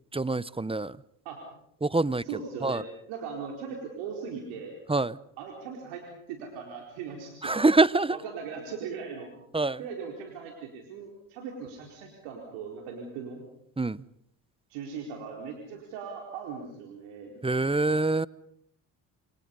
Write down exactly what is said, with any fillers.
じゃないすかね。あ、分かんないけど、そうですよね。はい。なんかあのキャベツ多すぎて、はい。あれ、キャベツ入ってたかなっていうのはちょっと分かんなくなっちゃったぐらいのはい。ぐらいでもキャベツ入ってて、そのキャベツのシャキシャキ感となんか肉のうん。ジューシーさがめっちゃくちゃ合うんすよね。へえ。